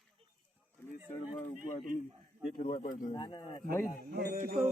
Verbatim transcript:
नाही